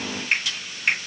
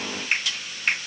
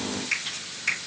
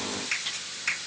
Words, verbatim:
(no speech)